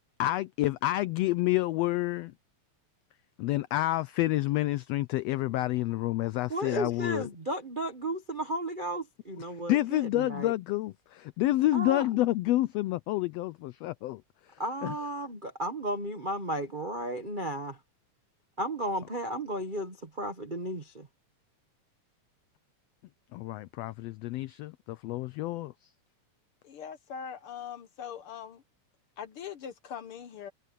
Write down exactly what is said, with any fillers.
I if I get me a word, then I'll finish ministering to everybody in the room as I what said I would. This? Duck, duck, goose, and the Holy Ghost. You know what? This is Duck, night. Duck, Goose. This is uh, Duck, Duck, Goose, and the Holy Ghost for sure. I'm I'm gonna mute my mic right now. I'm gonna pay, I'm gonna yield to Prophet Denisha. All right, Prophetess Denisha, the floor is yours. Yes, sir. Um, so um, I did just come in here.